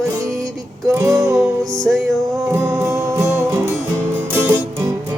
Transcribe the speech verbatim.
pag-ibig ko sa'yo.